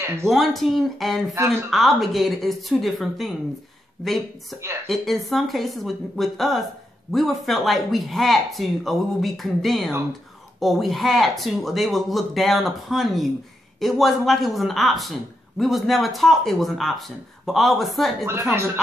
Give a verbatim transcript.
Yes. Wanting and feeling Absolutely. obligated is two different things. They, yes. in some cases with, with us, we were felt like we had to, or we would be condemned, or we had to, or they would look down upon you. It wasn't like it was an option. We was never taught it was an option. But all of a sudden, it well, becomes an